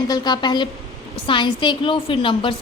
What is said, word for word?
angle का पहले science देख लो, फिर नंबर्स